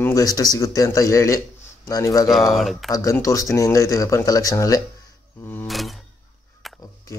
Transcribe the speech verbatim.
ನಿಮಗೂ ಎಷ್ಟು ಸಿಗುತ್ತೆ ಅಂತ ಹೇಳಿ. ನಾನು ಇವಾಗ ಆ ಗನ್ ತೋರಿಸ್ತೀನಿ ಹೆಂಗೈತೆ ವೆಪನ್ ಕಲೆಕ್ಷನಲ್ಲಿ. ಓಕೆ